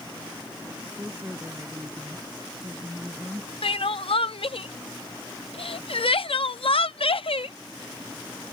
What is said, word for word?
They don't love me. They don't love me.